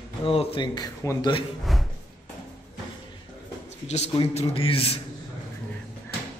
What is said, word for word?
I'll think one day. We're just going through these